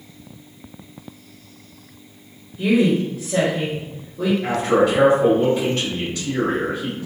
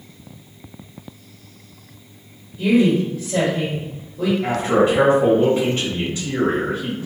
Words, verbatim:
"Beauty," said he. We After a careful look into the interior, he